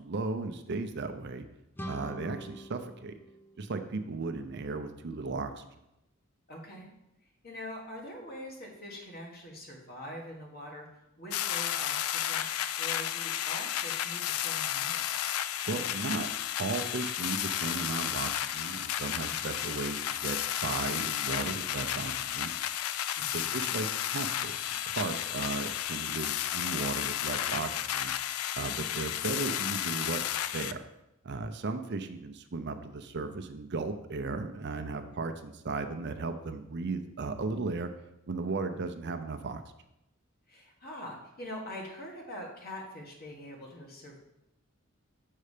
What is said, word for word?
low and stays that way, uh, they actually suffocate, just like people would in air with too little oxygen. Okay. You know, are there ways that fish can actually survive in the water with low oxygen, or do all fish need the same amount? Well, not all fish need the same amount of oxygen. Some have special ways to get by with water with less oxygen. So it's like catfish. Carp uh, can live in water with less oxygen, uh, but they're better at using what's there. Uh, some fish even swim up to the surface and gulp air and have parts inside them that help them breathe uh, a little air when the water doesn't have enough oxygen. Ah, you know, I'd heard about catfish being able to sur-